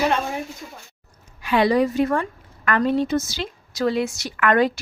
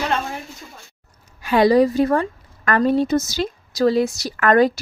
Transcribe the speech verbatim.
আমার আর কিছু বল। Hello everyone, আমি নিতুশ্রী চলে এসেছি আরও একটি